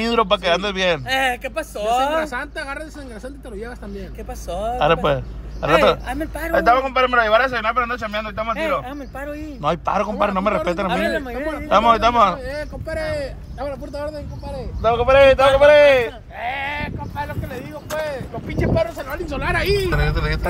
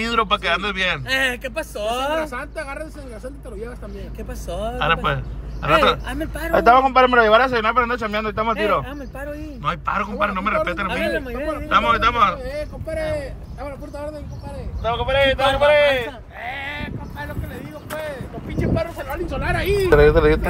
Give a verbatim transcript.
Hidro para que andes bien. Eh, ¿qué pasó? Desengrasante, agarra el desengrasante y te lo llevas también. ¿Qué pasó? Ahora pues. Eh, hazme el paro. Ahí estamos, compadre, me lo llevaré a cenar, pero ando chambeando, ahí estamos a tiro. Eh, hazme el paro ahí. No hay paro, compadre, no me respetan a mí. Estamos, estamos. Eh, compadre, dame la puerta de orden, compadre. Dame, compadre, dame, compadre. Eh, compadre, lo que le digo, pues. Los pinches paros se lo van a insolar ahí.